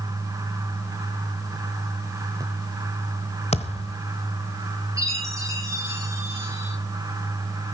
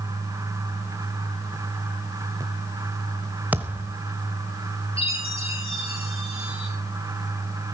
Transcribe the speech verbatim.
(no speech)